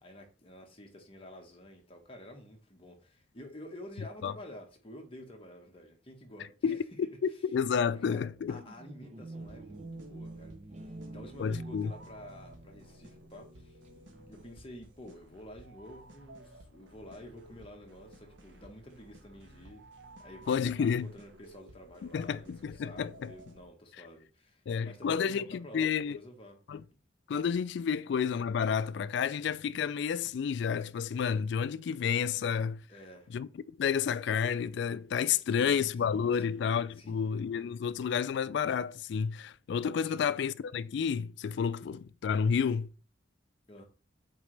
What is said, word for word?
Aí na, na sexta, assim, era lasanha e tal. Cara, era muito bom. Eu, eu, eu odiava Top. trabalhar. Tipo, eu odeio trabalhar, na verdade. Quem que gosta? Exato. A, a alimentação lá é muito boa, cara. Da última vez que eu voltei lá pra, pra Recife, pá, eu pensei, pô, eu vou lá de novo, eu vou lá e vou comer lá o negócio. Só que, tipo, dá muita preguiça também de ir. Aí eu Pode crer. encontrando o pessoal do trabalho lá, descansado, eu, não, tô suave. É, Mas também quando a se gente voltar pra lá, vê, beleza, vá. quando a gente vê coisa mais barata pra cá, a gente já fica meio assim já, tipo assim, mano, de onde que vem essa, É, de onde que pega essa carne? Tá, tá estranho esse valor e tal, sim, sim. tipo, e nos outros lugares é mais barato, assim. Outra coisa que eu tava pensando aqui, você falou que tá no Rio, Ah.